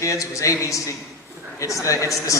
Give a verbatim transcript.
Kids was A B C. It's the, it's the